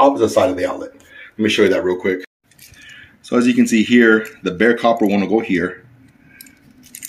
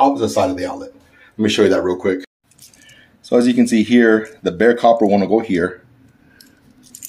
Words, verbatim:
opposite side of the outlet. Let me show you that real quick. So as you can see here, the bare copper one will go here.